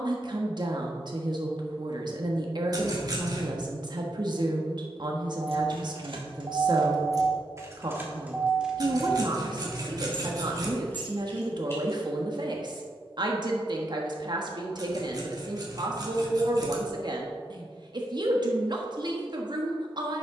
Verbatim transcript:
had come down to his old quarters, and in the arrogance of convalescence had presumed on his imagined strength, and so called home. He would not have succeeded had not Newt met him in the doorway full in the face. I did think I was past being taken in, but it seems possible for once again. If you do not leave the room, I